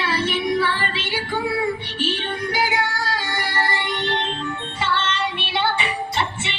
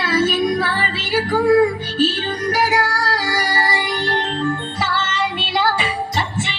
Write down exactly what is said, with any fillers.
என் வாழ்விற்கும் இருண்டதாய் பால் நிலா பச்சை